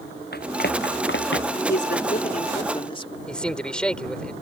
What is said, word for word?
He's been keeping him from this one. He seemed to be shaken with it.